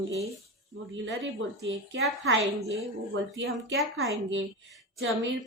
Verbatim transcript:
वो गिलहरी बोलती है क्या खाएंगे, वो बोलती है हम क्या खाएंगे। जमीर